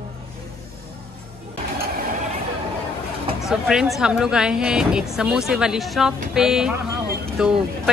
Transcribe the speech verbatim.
So friends, हम लोग आए हैं एक समोसे वाली शॉप पे। तो